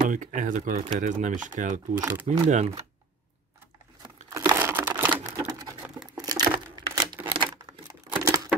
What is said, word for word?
amik ehhez a karakterhez nem is kell túl sok minden.